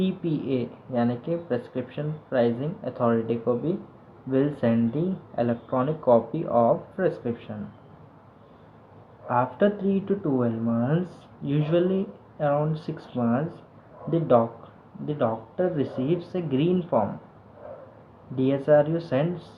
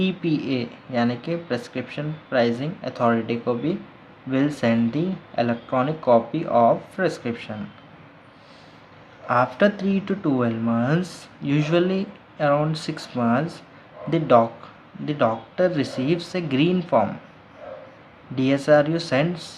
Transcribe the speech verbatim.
P P A यानी कि prescription pricing authority को भी will send the electronic copy of prescription. After three to twelve months, usually around six months, the doc the doctor receives a green form. D S R U sends